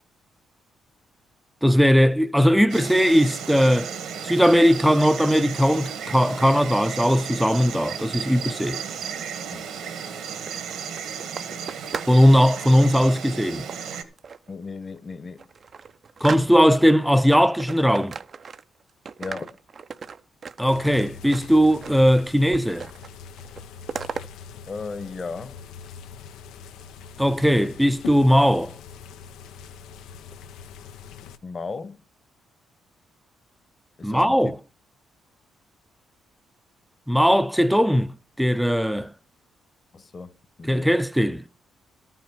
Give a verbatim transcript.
Das wäre, also Übersee ist äh, Südamerika, Nordamerika und Ka Kanada, ist alles zusammen da. Das ist Übersee. Von, von uns aus gesehen. Nee, nee, nee, nee. Kommst du aus dem asiatischen Raum? Ja. Okay. Bist du äh, Chinese? Äh, ja. Okay. Bist du Mao? Mao? Ist Mao? Mao Zedong, der, äh, Ach so. kennst du den?